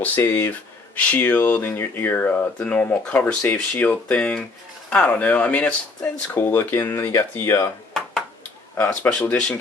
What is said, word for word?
save shield and your, your uh, the normal cover save shield thing. I don't know. I mean, it's it's cool looking. Then you got the uh, uh, special edition